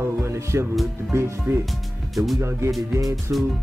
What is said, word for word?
When the chivalry, the bitch fit, that we gonna get it into.